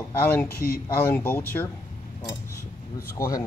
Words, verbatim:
Allen key, Allen bolts here. Oh, let's go ahead and